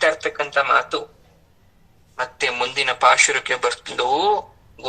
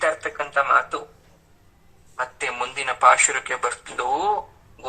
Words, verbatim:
ಇರ್ತಕ್ಕಂಥ ಮಾತು ಮತ್ತೆ ಮುಂದಿನ ಪಾಶುರಕ್ಕೆ ಬರ್ತಿದ್ದು